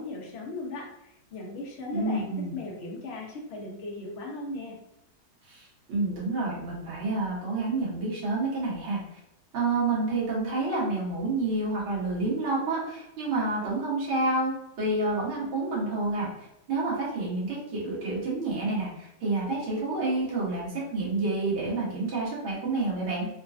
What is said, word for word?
hiệu sớm luôn đó. Nhận biết sớm các bạn, giúp mèo kiểm tra sức khỏe định kỳ hiệu quả hơn nè. Ừ, đúng rồi, mình phải ờ, cố gắng nhận biết sớm mấy cái này ha. Ờ, mình thì từng thấy là mèo ngủ nhiều hoặc là lười liếm lông á, nhưng mà vẫn không sao vì ờ, vẫn ăn uống bình thường à. Nếu mà phát hiện những cái triệu triệu chứng nhẹ này nè, thì à, bác sĩ thú y thường làm xét nghiệm gì để mà kiểm tra sức khỏe của mèo vậy bạn?